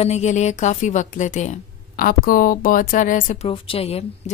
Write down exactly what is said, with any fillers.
करने के लिए काफी वक्त लेते हैं। आपको बहुत सारे ऐसे प्रूफ चाहिए